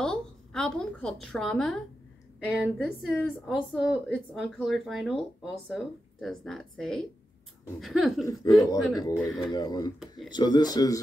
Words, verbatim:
album called Trauma, and this is also, it's on colored vinyl also, does not say. We have a lot of people waiting on that one. Yeah. So this is